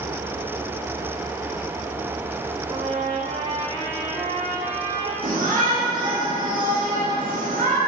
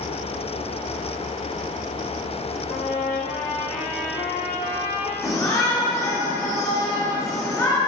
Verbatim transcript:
(no speech)